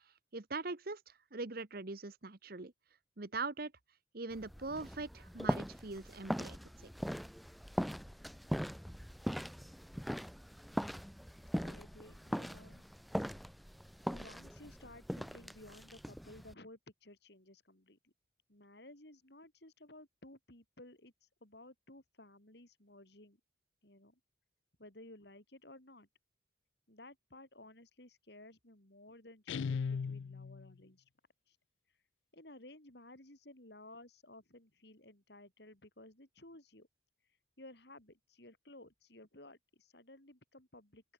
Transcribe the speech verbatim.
If that exists, regret reduces naturally. Without it, even the perfect marriage feels empty, I would say. Once you start thinking beyond the couple, the whole picture changes completely. Marriage is not just about two people, it's about two families merging, you know, whether you like it or not. That part honestly scares me more than choosing between love or arranged marriage. In arranged marriages in laws often feel entitled because they choose you. Your habits, your clothes, your priorities suddenly become public.